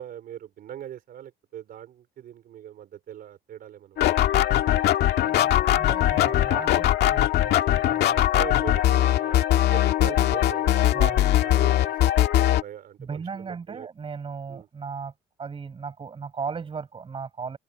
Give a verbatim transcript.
ఆహ్, మీరు భిన్నంగా చేసారా? లేకపోతే దానికి దీనికి మీకు మధ్య తెలా తేడాలేమన్నా ఉన్నాయా? అంటే మనుషులు అంటే భిన్నంగా అంటే మొత్తం నేను హ్మ్. నా అది నాకు నా కాలేజ్ వర్క్ నా కాలేజ్